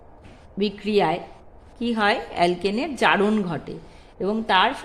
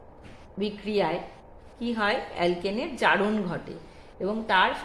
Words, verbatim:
বিক্রিয়ায় কি হয়, অ্যালকেনের জারণ ঘটে এবং তার